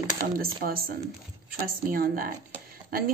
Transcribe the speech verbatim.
from this person. Trust me on that.